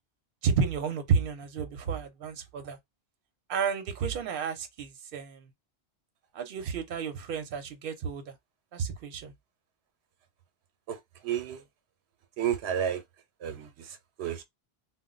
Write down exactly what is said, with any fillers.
chip in your own opinion as well before I advance further. And the question I ask is, um, how do you filter your friends as you get older? That's the question. Okay, I think I like um this question.